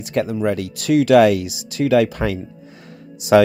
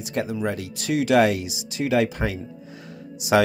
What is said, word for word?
to get them ready. Two days, two day paint. So